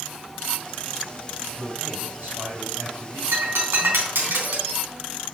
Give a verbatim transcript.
Spider